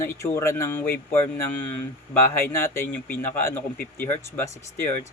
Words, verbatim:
ang itsura ng waveform ng bahay natin, yung pinaka ano, kung fifty hertz ba, sixty hertz.